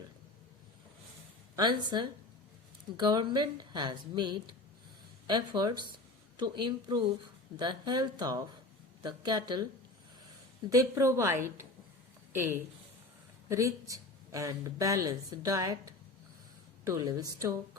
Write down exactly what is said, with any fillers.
Answer. Government has made efforts to improve the health of the cattle. They provide a rich and balanced diet to livestock.